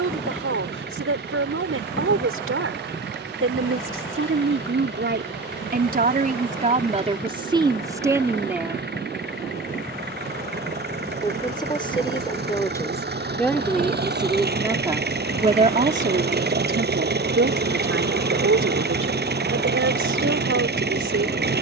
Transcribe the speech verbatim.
filled the hall so that for a moment all was dark. Then the mist suddenly grew bright, and Dottery, his godmother, was seen standing there. For principal cities and villages, notably in the city of Mecca, where there also remained a temple built in the time of the older religion that the Arabs still held to be sacred,